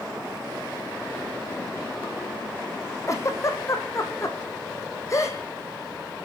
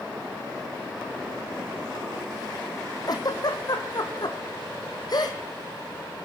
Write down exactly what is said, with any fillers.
(no speech)